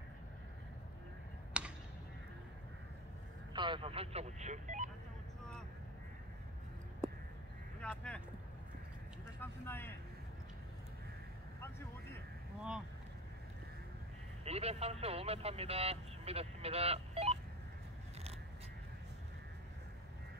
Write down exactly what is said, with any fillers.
차에서 살짝 우측. 여기 앞에 이백삼십구 삼십오지. 어. 이백삼십오 미터입니다. 준비됐습니다.